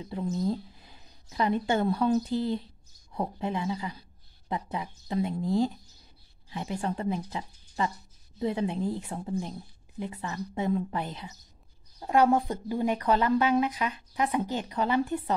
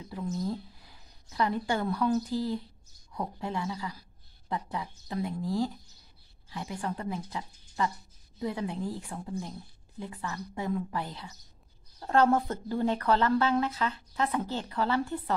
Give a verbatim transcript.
ตรงนี้คราวนี้เติมห้องที่หกไปแล้วนะคะตัดจากตำแหน่งนี้หายไปสองตำแหน่งจัดตัดด้วยตำแหน่งนี้อีกสองตำแหน่งเลขสามเติมลงไปค่ะเรามาฝึกดูในคอลัมน์บ้างนะคะถ้าสังเกตคอลัมน์ที่สอง